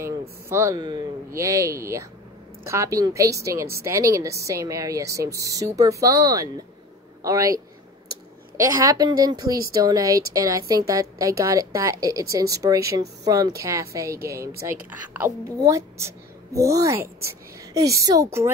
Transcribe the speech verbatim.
Fun, yay. Copying, pasting, and standing in the same area seems super fun. Alright, it happened in Please Donate, and I think that I got it, that it's inspiration from Cafe Games. Like, what? What? It's so great.